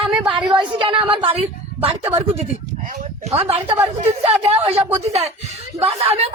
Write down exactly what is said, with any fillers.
আমি বাড়ি রয়েছি কেন আমার বাড়ির বাড়িতে বাড়ি দিতি আমার বাড়িতে বাড়ি দিতে ওইসব করতে যায় বাস আমি